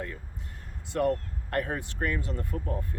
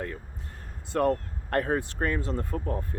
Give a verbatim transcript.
you. So I heard screams on the football field.